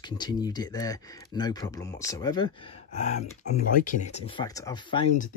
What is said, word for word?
continued it there, no problem whatsoever. um I'm liking it. In fact, I've found